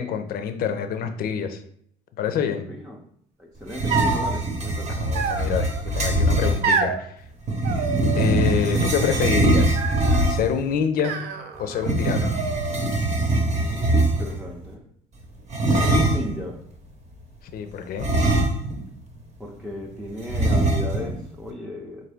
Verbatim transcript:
encontré en internet de unas trivias. ¿Te parece bien? Fijo. Excelente. Mira, tengo aquí una preguntita. Eh, ¿Tú qué preferirías? ¿Ser un ninja o ser un pirata? Interesante. Un ninja. Sí, ¿por qué? Porque tiene habilidades, oye,